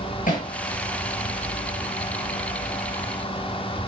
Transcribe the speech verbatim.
(no speech)